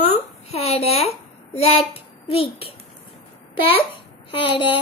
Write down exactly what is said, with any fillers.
Tom had a rat wig. Pug had a